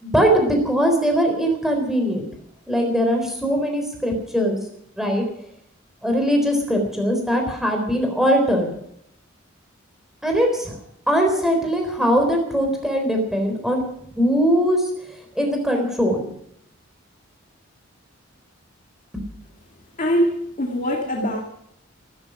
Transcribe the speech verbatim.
but because they were inconvenient. Like there are so many scriptures, right? Uh, religious scriptures that had been altered. And it's unsettling how the truth can depend on who's in the control. And what about